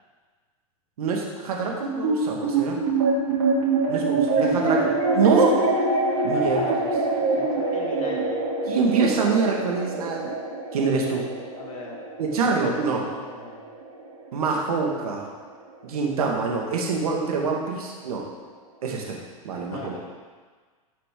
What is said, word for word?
No es Hataraku Kurosawa, ¿será? No es Kurosawa, es Hataraku. ¡No! Miércoles. ¿Quién vio esa miércoles? Nadie. ¿Quién eres tú? A ver. ¿Echarlo? No. Mahouka. Gintama, no. ¿Es entre One Piece? No. Es este. Vale, no.